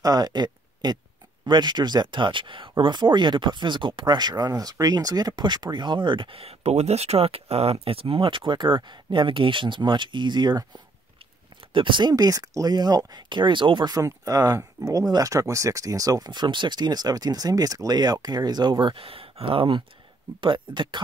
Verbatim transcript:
uh, it it registers that touch. Where before you had to put physical pressure on the screen, so you had to push pretty hard. But with this truck, uh, it's much quicker. Navigation's much easier. The same basic layout carries over from, uh, well, my last truck was sixteen, so from sixteen to seventeen, the same basic layout carries over. Um, but the